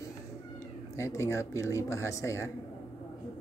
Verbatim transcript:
Ini tinggal pilih bahasa ya.